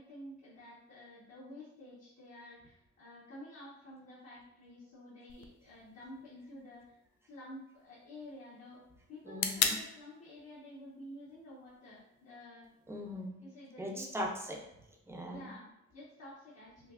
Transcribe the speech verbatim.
think that uh, the wastage they are uh, coming out from the factory, so they uh, dump into the slump uh, area. The people from the slump area, they will be using the water, the, Mm-hmm. you say the It's drinking water. toxic. Yeah. Yeah, it's toxic actually.